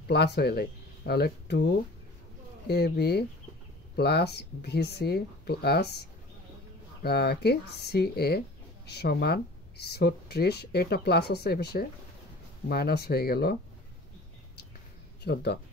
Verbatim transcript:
Plus হয়ে যায়, তাহলে two A B plus VC plus কি সি এ সমান ছত্রিশ, এটা প্লাস আছে এপাশে মাইনাস হয়ে গেল চোদ্দ।